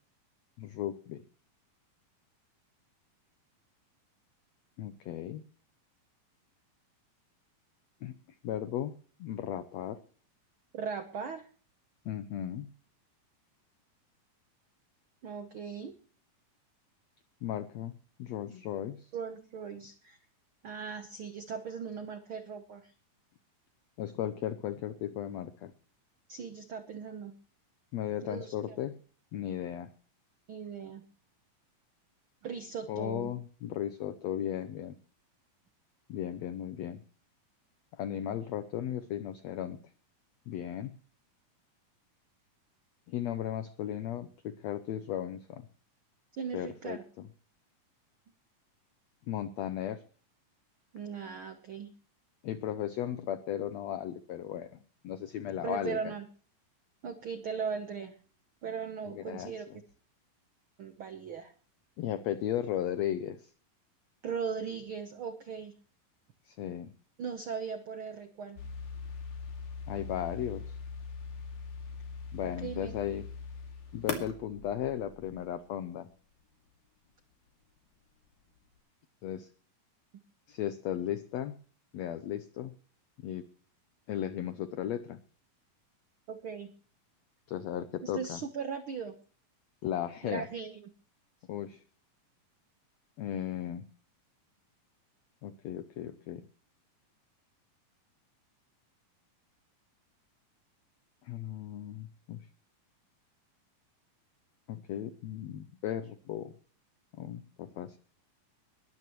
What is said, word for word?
Rugby. Ok. Verbo rapar. Rapar. Ujú. Ok. Marca Rolls Royce. Rolls Royce. Ah, sí, yo estaba pensando en una marca de ropa. Es cualquier, cualquier tipo de marca. Sí, yo estaba pensando. Medio de Todos transporte, creo. ni idea. Idea. Risotto. Oh, risotto, bien, bien. Bien, bien, muy bien. Animal, ratón y rinoceronte. Bien. Y nombre masculino, Ricardo y Robinson. ¿Quién es Ricardo? Perfecto. Montaner. Ah, ok. Y profesión ratero no vale, pero bueno, no sé si me la Prefiero valga. no. Ok, te lo valdría. Pero no considero que Gracias. es válida. Y apellido Rodríguez. Rodríguez, ok. Sí, No sabía por R cuál. hay varios. Ok, Bueno, entonces listo. ahí ves el puntaje de la primera ronda. Entonces, si estás lista, le das listo y elegimos otra letra. Ok. Entonces, a ver qué Esto es toca. súper rápido. La La G. G. Uy. eh, ok, ok, ok. Mm, uy, ok. mm, Verbo. Oh, está fácil.